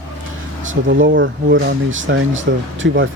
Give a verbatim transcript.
So the lower wood on these things, the two by